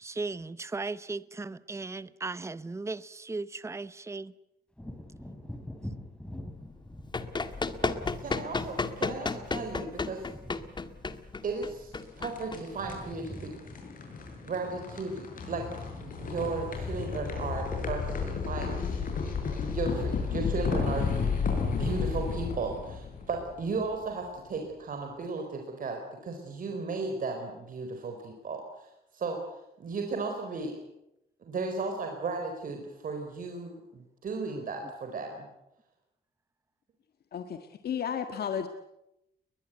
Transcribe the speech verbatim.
seeing Tracy come in. I have missed you, Tracy. Can I also can I also tell you, because it is perfectly fine for you to be gratitude, like your children are perfectly fine. Your your children are beautiful people, but you also have to take accountability for God because you made them beautiful people. So you can also be there is also a gratitude for you doing that for them. Okay, E, I apologize.